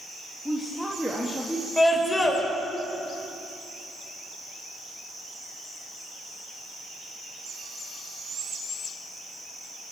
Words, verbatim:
Hoe staat hier, alsjeblieft? Berthe!